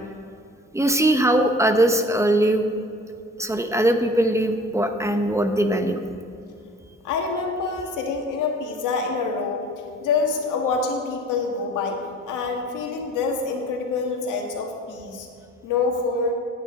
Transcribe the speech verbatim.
You see how others uh, live, sorry, other people live wha- and what they value. I remember sitting in a pizza in a row, just uh, watching people go by and feeling this incredible sense of peace. No phone,